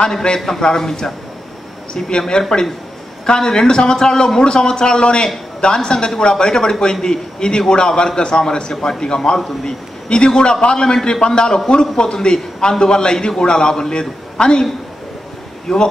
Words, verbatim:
అని ప్రయత్నం ప్రారంభించారు. సిపిఎం ఏర్పడింది. కానీ రెండు సంవత్సరాల్లో మూడు సంవత్సరాల్లోనే దాని సంగతి కూడా బయటపడిపోయింది. ఇది కూడా వర్గ సామరస్య పార్టీగా మారుతుంది, ఇది కూడా పార్లమెంటరీ పందాలో కూరుకుపోతుంది, అందువల్ల ఇది కూడా లాభం లేదు అని యువ